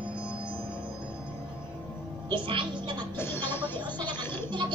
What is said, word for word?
Esa isla magnífica, la poderosa, la caliente, la